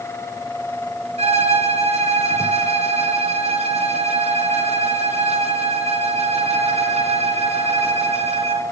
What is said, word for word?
(no speech)